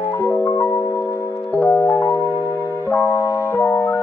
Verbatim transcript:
(no speech)